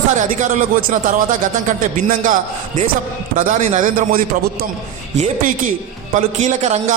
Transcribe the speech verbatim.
రెండోసారి అధికారంలోకి వచ్చిన తర్వాత గతం కంటే భిన్నంగా దేశ ప్రధాని నరేంద్ర మోదీ ప్రభుత్వం ఏపీకి పలు కీలక రంగాలు